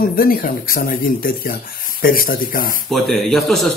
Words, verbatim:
Δεν είχαν ξαναγίνει τέτοια περιστατικά. Ποτέ. Γι' αυτό σας